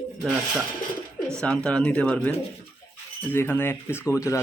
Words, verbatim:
যারা চান তারা নিতে পারবেন। যে এখানে এক পিস কবুতর